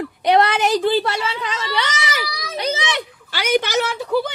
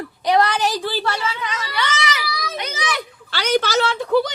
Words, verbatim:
এবার এই দুই পালোয়ান খেলা করবে। আরে এই পালোয়ান তো খুব